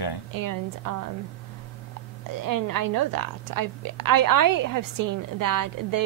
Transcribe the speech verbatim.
Okay. And um, and I know that I've I I have seen that they.